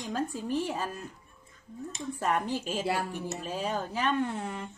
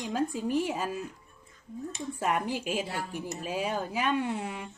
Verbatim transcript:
มันสิมีอันคุณสามีก็เฮ็ดให้กินอีกแล้วย่ำ